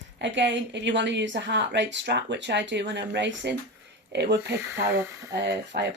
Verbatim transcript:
Again, if you want to use a heart rate strap, which I do when I'm racing, it would pick that up uh, via